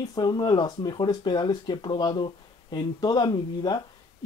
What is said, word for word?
Fue uno de los mejores pedales que he probado en toda mi vida.